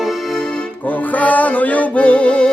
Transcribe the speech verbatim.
коханою був.